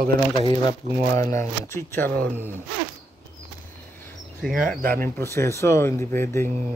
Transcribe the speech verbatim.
Ganun kahirap gumawa ng chicharon kasi nga daming proseso, hindi pwedeng